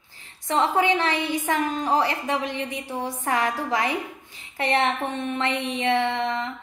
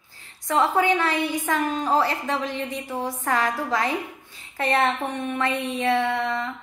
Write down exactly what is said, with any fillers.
So ako rin ay isang O F W dito sa Dubai. Kaya kung may uh,